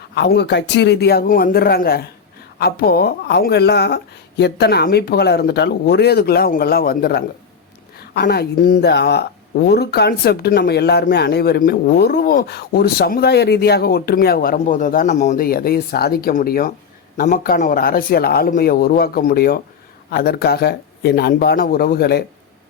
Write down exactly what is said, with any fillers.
அவங்க கட்சி ரீதியாகவும் வந்துடுறாங்க. அப்போது அவங்க எல்லாம் எத்தனை அமைப்புகளாக இருந்துட்டாலும் ஒரே இதுக்குள்ள அவங்கெல்லாம் வந்துடுறாங்க. ஆனால் இந்த ஒரு கான்செப்ட் நம்ம எல்லாருமே அனைவருமே ஒரு ஒரு சமுதாய ரீதியாக ஒற்றுமையாக வரும்போது தான் நம்ம வந்து எதையும் சாதிக்க முடியும், நமக்கான ஒரு அரசியல் ஆளுமையை உருவாக்க முடியும். அதற்காக என் அன்பான உறவுகளே,